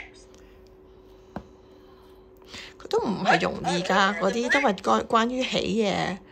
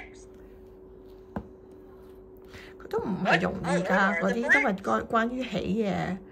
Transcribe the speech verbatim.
佢都唔係容易㗎，嗰啲都係關關於起嘅。